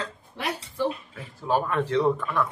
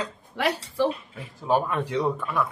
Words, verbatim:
来走。哎，这老爸的节奏嘎嘎。